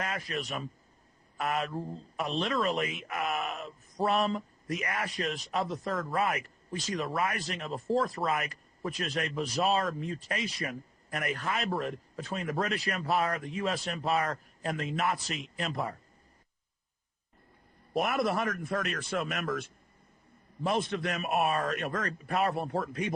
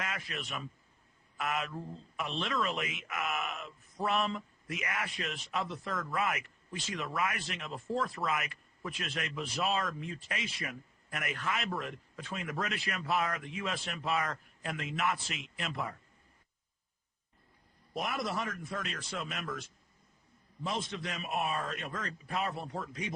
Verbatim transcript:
fascism, uh, uh, literally uh, from the ashes of the Third Reich, we see the rising of a Fourth Reich, which is a bizarre mutation and a hybrid between the British Empire, the U S Empire, and the Nazi Empire. Well, out of the one hundred thirty or so members, most of them are, you know, very powerful, important people.